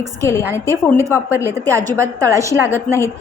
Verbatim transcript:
mix केले आणि ते फोडणीत वापरले तर ते अजिबात तळाशी लागत नाहीत